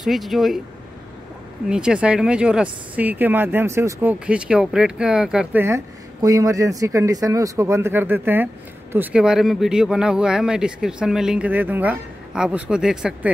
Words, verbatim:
Switch जो नीचे side में जो रस्सी के माध्यम से उसको खींच के ऑपरेट करते हैं, कोई इमरजेंसी कंडीशन में उसको बंद कर देते हैं, तो उसके बारे में वीडियो बना हुआ है, मैं डिस्क्रिप्शन में लिंक दे दूंगा, आप उसको देख सकते हैं।